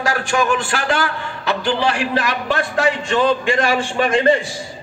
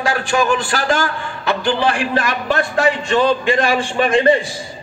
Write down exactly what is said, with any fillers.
Çoğul sada Abdullah ibn Abbas day жооп бере алышмак эмес.